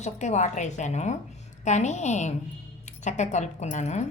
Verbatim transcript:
చుక్కే water వేసాను, కానీ చక్కగా కలుపుకున్నాను.